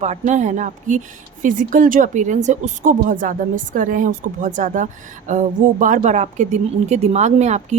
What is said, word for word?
partner है ना आपकी फ़िज़िकल जो अपीयरेंस है उसको बहुत ज़्यादा मिस कर रहे हैं, उसको बहुत ज़्यादा वो बार बार आपके दिम उनके दिमाग में आपकी